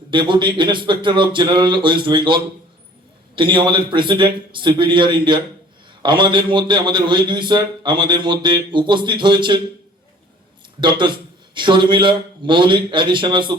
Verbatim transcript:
Deputy inspector of general West Bengal, তিনি আমাদের president CPDR ইন্ডিয়ার। আমাদের মধ্যে আমাদের ওয়েড উইসার আমাদের মধ্যে উপস্থিত হয়েছেন ডক্টর শর্মিলা মৌলিক, অ্যাডিশনাল